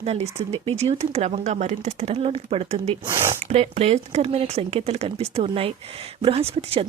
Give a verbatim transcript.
ఆనందాన్ని ఇస్తుంది. మీ జీవితం క్రమంగా మరింత స్థిరంలోనికి పడుతుంది. ప్రే ప్రయోజనకరమైన సంకేతాలు కనిపిస్తూ ఉన్నాయి. బృహస్పతి